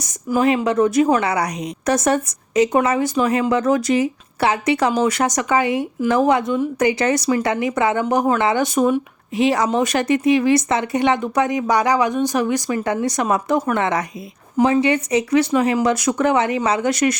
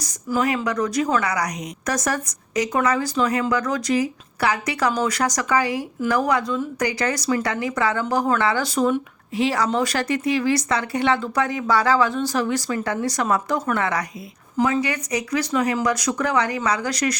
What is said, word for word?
November रोजी होणार आहे. तसंच एकोणावीस नोव्हेंबर रोजी कार्तिक अमावस्या सकाळी नऊ वाजून त्रेचाळीस मिनिटांनी प्रारंभ होणार असून ही अमावस्या तिथी वीस तारखेला दुपारी बारा वाजून सव्वीस मिनिटांनी समाप्त होणार आहे. म्हणजेच एकवीस नोव्हेंबर शुक्रवारी मार्गशीर्ष